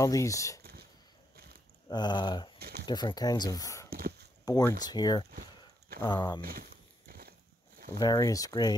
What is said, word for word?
all these uh, different kinds of boards here, um, various grades.